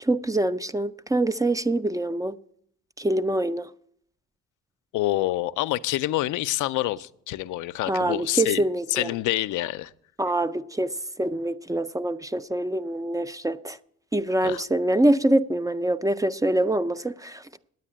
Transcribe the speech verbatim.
Çok güzelmiş lan. Kanka sen şeyi biliyor mu? Kelime oyunu. Oo ama kelime oyunu İhsan Varol kelime oyunu kanka. Bu Abi Se- kesinlikle. Selim değil yani. Abi kesinlikle sana bir şey söyleyeyim mi? Nefret. İbrahim Heh. Selim. Yani nefret etmiyorum hani yok nefret söylemi olmasın.